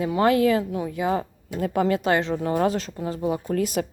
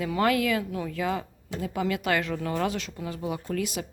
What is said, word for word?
немає. Ну, я не пам'ятаю жодного разу, щоб у нас була куліса